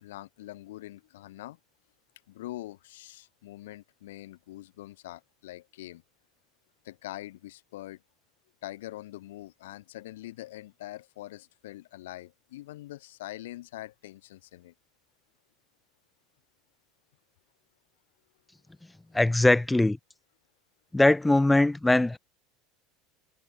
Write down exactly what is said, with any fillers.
Lang- Langur in Kahana. Bro, shh, moment main goosebumps are, like came. The guide whispered, "Tiger on the move," and suddenly the entire forest felt alive. Even the silence had tensions in it. Exactly. That moment when